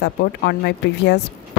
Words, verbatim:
support on my previous